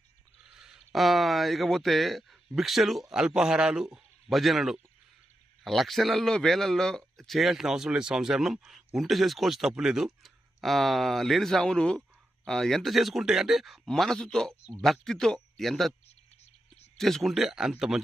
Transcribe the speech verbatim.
ఇకపోతే భిక్షలు, అల్పాహారాలు, భజనలు లక్షలలో వేలల్లో చేయాల్సిన అవసరం లేదు. సంవత్సరం ఉంటే చేసుకోవచ్చు, తప్పులేదు. లేని స్వాములు ఎంత చేసుకుంటే అంటే మనసుతో భక్తితో ఎంత చేసుకుంటే అంత మంచి.